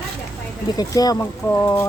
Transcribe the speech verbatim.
นี่ก็แก้วมังกร